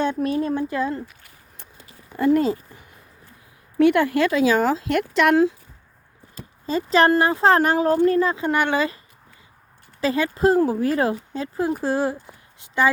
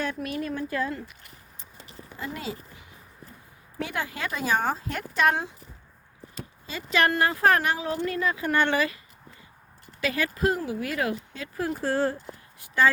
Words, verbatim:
แดดมีนี่มันจะอันนี้มีแต่เฮ็ดอะไรอย่างเฮ็ดจันเฮ็ดจันนางฟ้านางลมนี่น่าขนาดเลยแต่เฮ็ดพึ่งแบบนี้เด้อเฮ็ดพึ่งคือสไตล์